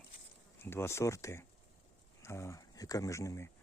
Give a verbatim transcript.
Два сорти. А яка між ними